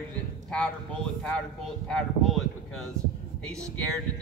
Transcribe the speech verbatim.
Powder bullet, powder bullet, powder bullet, because he's scared to